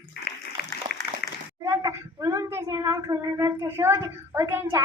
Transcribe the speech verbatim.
म्हणून त्याचे नाव ठेवण्यात शोध व त्यांच्या